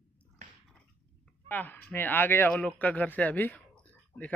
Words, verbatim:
मैं आ गया वो लोग का घर से अभी।